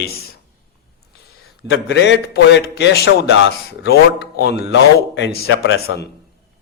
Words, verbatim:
The great poet Keshav Das wrote on love and separation.